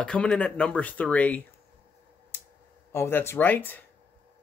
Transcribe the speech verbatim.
Coming in at number three. Oh, that's right.